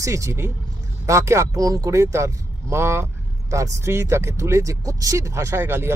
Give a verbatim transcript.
যিনি তাকে আক্রমণ করে তার মা তার স্ত্রী তাকে তুলে যে কুৎসিত ভাষায় গালি